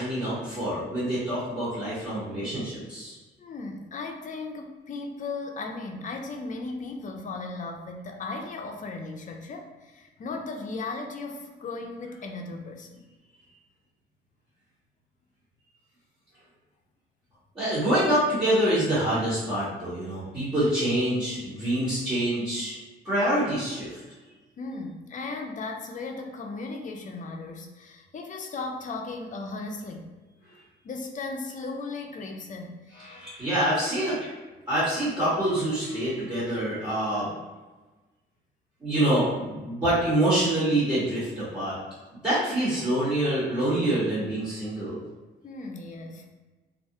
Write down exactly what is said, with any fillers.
standing out for when they talk about lifelong relationships? Hmm, I think people, I mean, I think many people fall in love with the idea of a relationship, not the reality of growing with another person. Well, growing up together is the hardest part, though. You know, people change, dreams change, priorities shift. Hmm, and that's where the communication matters. If you stop talking uh, honestly, distance slowly creeps in. Yeah, I've seen I've seen couples who stay together, uh, you know, but emotionally they drift apart. That feels lonelier, lonelier than being single. Hmm, yes.